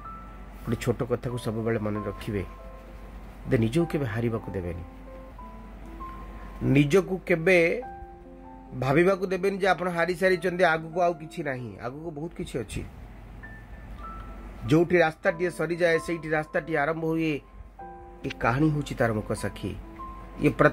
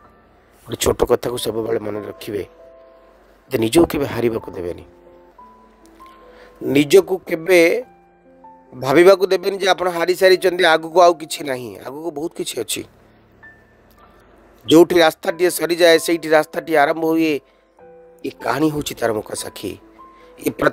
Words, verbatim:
गोटे छोट कथा को सब बेले मन रखिए दे निज को केबे हारिबा को देबेनी निज को केबे भाविबा को देबेनी जे आपण हारी सारी चंदे आगु को आउ किछि नाही आगु को बहुत किछि अछि जोठी रास्ता टी सरी जाए सेठी रास्ता टी आरंभ हुए ये कहानी होची तार मुख साक्षी ये